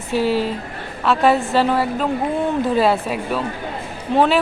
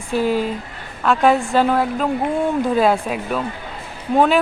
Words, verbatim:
সে আকাশ যেন একদম গুম ধরে আছে, একদম মনে